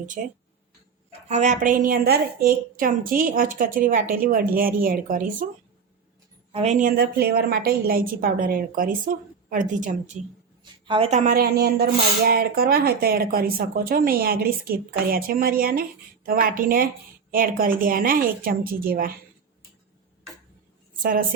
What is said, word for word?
છે। હવે આપણે એની અંદર એક ચમચી અચકચરી વાટેલી વરિયાળી એડ કરીશું। હવે એની અંદર ફ્લેવર માટે ઇલાયચી પાવડર એડ કરીશું અડધી ચમચી। હવે તમારે આની અંદર મરિયા એડ કરવા હોય તો એડ કરી શકો છો। મેં અહીંયા આગળ સ્કીપ કર્યા છે મરિયાને, તો વાટીને એડ કરી દેવાના એક ચમચી જેવા। સરસ